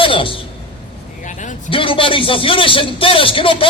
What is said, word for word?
de urbanizaciones enteras que no